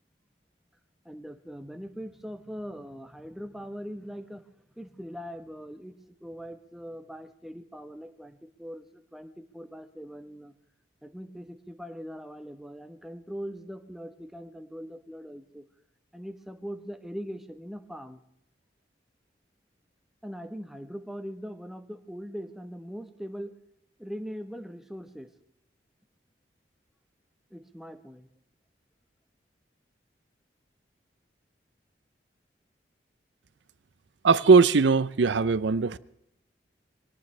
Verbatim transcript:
And the uh, benefits of uh, hydropower is like uh, it's reliable, it's provides uh, by steady power like twenty-four twenty-four by seven, uh, that means three hundred sixty-five days are available, and controls the floods, we can control the flood also. And it supports the irrigation in a farm. And I think hydropower is the one of the oldest and the most stable renewable resources. It's my point. Of course, you know, you have a wonderful